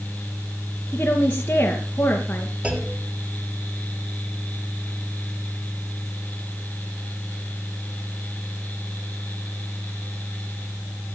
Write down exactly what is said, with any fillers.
He could only stare, horrified.